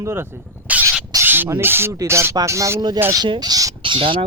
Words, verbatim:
সুন্দর আছে, অনেক কিউট। তার পাখনাগুলো যে আছে ডানা